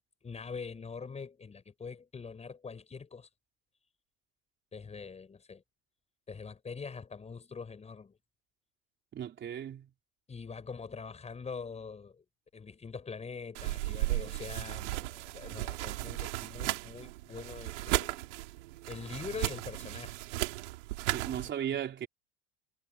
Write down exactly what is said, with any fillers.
nave enorme en la que puede clonar cualquier cosa, desde, no sé, desde bacterias hasta monstruos enormes. Ok. Y va como trabajando en distintos planetas y va negociando. No, es muy, muy, muy bueno el, el libro y el personaje. No sabía que